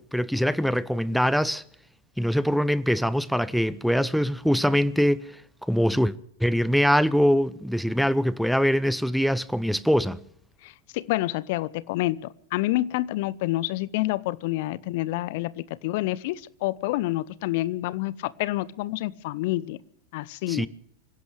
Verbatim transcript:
pero quisiera que me recomendaras, y no sé por dónde empezamos, para que puedas pues, justamente como sugerirme algo, decirme algo que pueda ver en estos días con mi esposa. Sí, bueno, Santiago, te comento. A mí me encanta, no, pues no sé si tienes la oportunidad de tener la, el aplicativo de Netflix, o pues bueno, nosotros también vamos en, fa- pero nosotros vamos en familia, así. Sí,